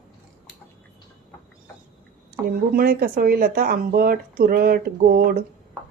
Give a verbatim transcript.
लिंबूमुळे कसं होईल आता, आंबट, तुरट, गोड